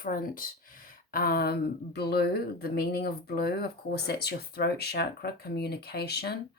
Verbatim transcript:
different um, blue, the meaning of blue. Of course, that's your throat chakra, communication.